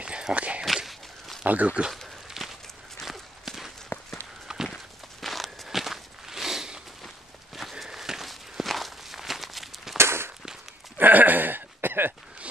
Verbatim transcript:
Okay, I'll go, go.